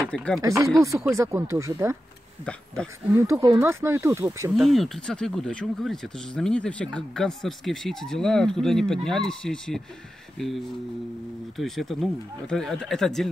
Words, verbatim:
А здесь был сухой закон тоже, да? Да, так, да. Не только у нас, но и тут, в общем-то. Не, не, тридцатые годы, о чем вы говорите? Это же знаменитые все гангстерские все эти дела, откуда mm-hmm. они поднялись, все эти... Э, то есть это, ну, это, это, это отдельно.